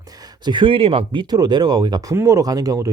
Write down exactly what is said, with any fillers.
그래서 효율이 막 밑으로 내려가고, 그러니까 분모로 가는 경우도